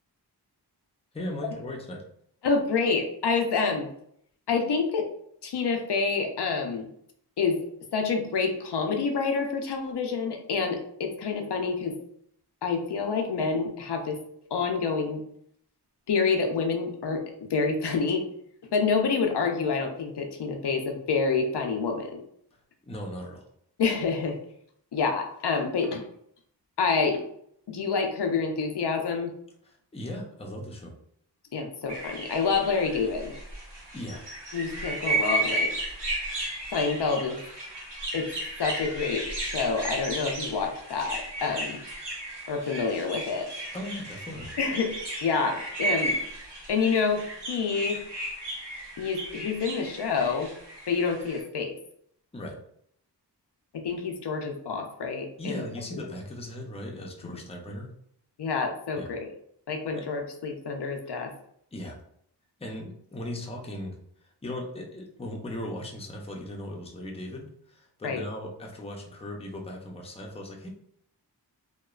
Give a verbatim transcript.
Oh, great. I was um I think that Tina Fey um is such a great comedy writer for television, and it's kind of funny because I feel like men have this ongoing theory that women aren't very funny, but nobody would argue, I don't think, that Tina Fey is a very funny woman. Yeah, um, but I do you like Curb Your Enthusiasm? Yeah, it's so funny. I love Larry David. You just can't go wrong. Like Seinfeld is it's such a great show. I don't know if you watched that um, or familiar with it. Yeah, and and you know he he's he's in the show, but you don't see his face. I think he's George's boss, right? And yeah, it's so Yeah. great. Like when George sleeps under his desk. Right.